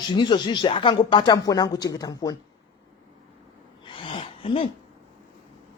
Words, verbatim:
zvinizvo zvizvi akangobata mufoni angochengeta mufoni. Amen.